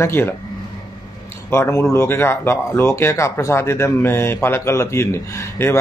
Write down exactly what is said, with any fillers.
කියලා. ඔයාලට මුළු ලෝකයක ලෝකයක අප්‍රසාදය දැන් මේ පළ කරලා තියෙන්නේ. ඒ